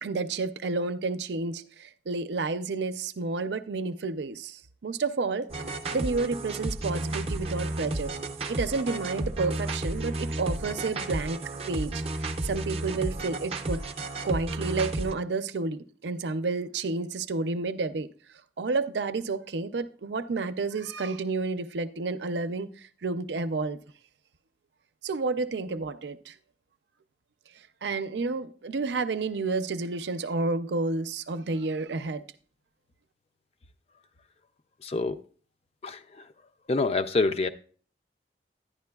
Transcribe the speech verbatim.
and that shift alone can change li- lives in a small but meaningful ways. Most of all, the new year represents possibility without pressure. It doesn't demand the perfection, but it offers a blank page. Some people will fill it qu- quietly, like you know, others slowly, and some will change the story midway. All of that is okay, but what matters is continuing reflecting and allowing room to evolve. So, what do you think about it? And you know, do you have any New Year's resolutions or goals of the year ahead? So, you know, absolutely.